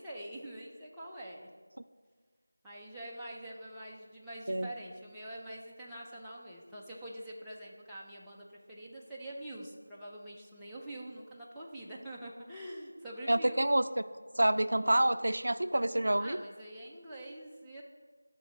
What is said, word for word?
sei, nem sei qual é. Aí já é mais, é mais, mais é. diferente. O meu é mais internacional mesmo. Então, se eu for dizer, por exemplo, que a minha banda preferida seria Muse. Provavelmente tu nem ouviu, nunca na tua vida. Sobre Muse. Eu tenho música, sabe cantar, o trechinho assim, pra ver se eu já ouvi. Ah, mas aí é em inglês e